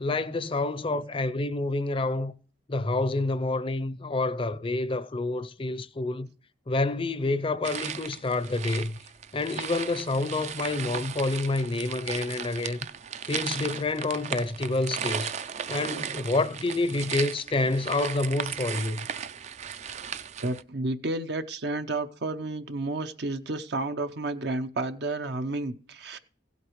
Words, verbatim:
like the sounds of every moving around the house in the morning or the way the floors feels cool when we wake up early to start the day. And even the sound of my mom calling my name again and again feels different on festivals too. And what teeny detail stands out the most for you? The detail that stands out for me the most is the sound of my grandfather humming